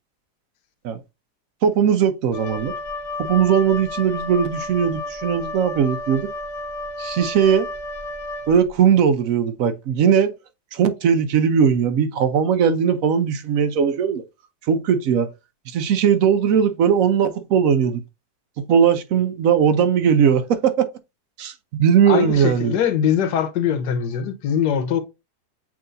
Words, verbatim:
Yani topumuz yoktu o zamanlar. Topumuz olmadığı için de biz böyle düşünüyorduk, düşünüyorduk, ne yapıyorduk diyorduk. Şişeye böyle kum dolduruyorduk bak. Yine çok tehlikeli bir oyun ya. Bir kafama geldiğini falan düşünmeye çalışıyorum da. Çok kötü ya. İşte şişeyi dolduruyorduk böyle onunla futbol oynuyorduk. Futbol aşkım da oradan mı geliyor? Bilmiyorum Aynı yani. şekilde biz de farklı bir yöntem izliyorduk. Bizim de orta